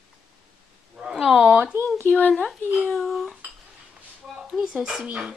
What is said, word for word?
Oh, thank you. I love you. You're so sweet.